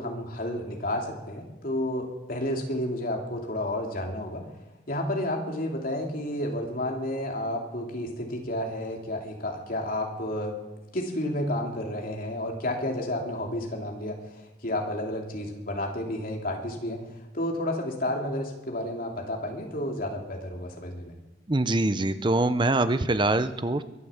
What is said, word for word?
हम हल निकाल सकते हैं, तो पहले उसके लिए मुझे आपको थोड़ा और जानना होगा। यहाँ पर आप मुझे बताएँ कि वर्तमान में आपकी स्थिति क्या है? क्या एक क्या आप किस फ़ील्ड में काम कर रहे हैं? और क्या-क्या जैसे आपने हॉबीज़ का नाम लिया कि आप अलग-अलग चीज़ बनाते भी हैं, एक आर्टिस्ट भी हैं। तो थोड़ा-सा विस्तार में अगर इसके बारे में आप बता पाएँगे तो ज़्यादा बेहतर होगा समझने में। जी, जी। तो मैं अभी फ़िलहाल तो